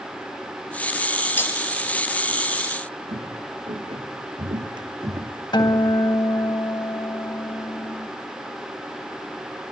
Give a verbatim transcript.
(no speech)